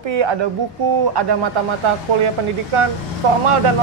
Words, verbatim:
ada buku, ada mata-mata kuliah pendidikan formal dan